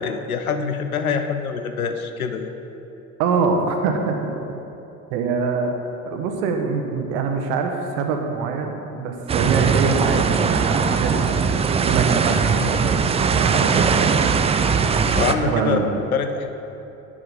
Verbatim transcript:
يا حد بيحبها يا حد ما بيحبهاش كده. اه. هي، بص، هي م- انا مش عارف سبب معين، بس هي هي عادي يعني، انا عشان بحبها بس. وعندك كده و... تالت